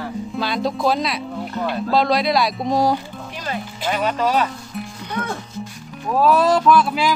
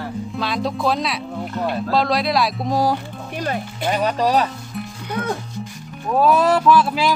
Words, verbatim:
มาทุกคนน่ะเบารวยได้หลายกูโมโอ้พ่อกับแม่